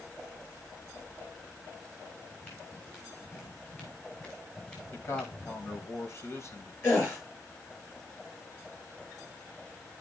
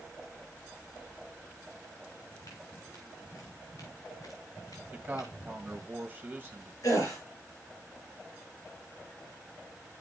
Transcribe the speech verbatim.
They got on their horses and